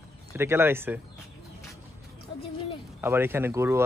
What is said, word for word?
এটা কে লাগাইছে? আবার এখানে গরু